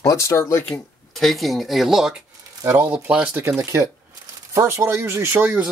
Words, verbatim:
let's start looking, taking a look at all the plastic in the kit. First, what I usually show you is